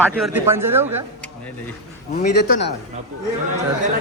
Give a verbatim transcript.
पाठीवरती पंजा देऊ का? मी देतो ना.